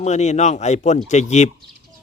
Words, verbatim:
เมื่อนี้น้องไอพ่นจะหยิบ